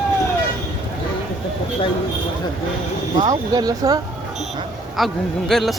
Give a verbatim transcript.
Mau gue lah sa, agung gue lah.